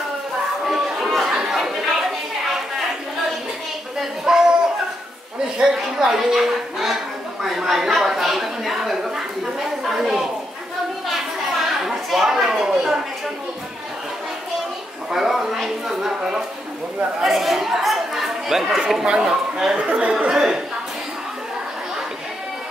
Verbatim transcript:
อันนี้เช็คชิ้นใหญ่เลยนะใหม่ๆแล้วประจำทั้งนี้เลยก็ว้าวไปแล้วนั่นนะไปแล้วเบิ้งจะขึ้นมาหน่อย